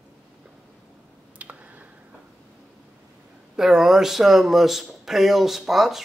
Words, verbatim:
There are some uh, pale spots